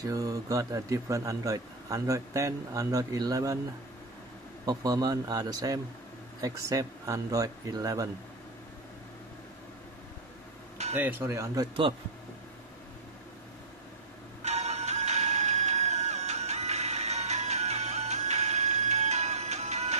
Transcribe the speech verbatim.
You got a different Android. Android ten, Android eleven performance are the same except Android eleven. Hey, sorry, Android twelve.